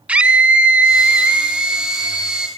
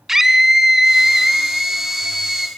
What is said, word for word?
(no speech)